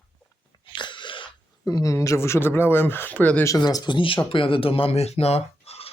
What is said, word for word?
że już odebrałem. Pojadę jeszcze zaraz po Znicza, pojadę do mamy na